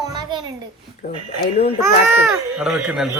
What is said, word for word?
അതിലുണ്ട്